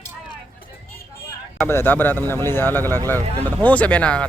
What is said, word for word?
આ બધા ધાબરા તમને મળી જાય અલગ અલગ અલગ કિંમત. શું છે બેન આ